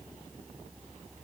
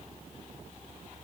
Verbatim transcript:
(no speech)